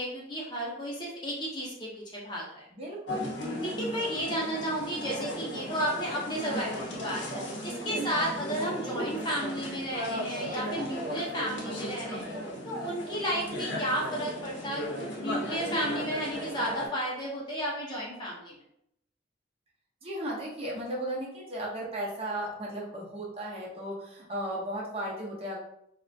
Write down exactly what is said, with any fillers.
क्योंकि हर कोई सिर्फ एक ही चीज़ के पीछे भाग रहा है। बिल्कुल। लेकिन मैं ये जानना चाहूँगी जैसे कि ये तो आपने अपने सर्वाइवल की बात करी। इसके साथ अगर हम जॉइंट फैमिली में रह रहे हैं या फिर न्यूक्लियर फैमिली में रह रहे हैं, तो उनकी लाइफ में क्या फ़र्क पड़ता है? न्यूक्लियर फैमिली में रहने के ज़्यादा फ़ायदे होते हैं या फिर जॉइंट फैमिली में? जी हाँ, देखिए मतलब होता है ना कि ज अगर पैसा मतलब होता है तो अ, बहुत फ़ायदे होते हैं।